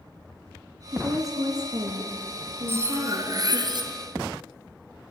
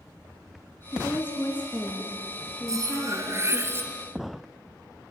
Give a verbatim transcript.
This was in entirely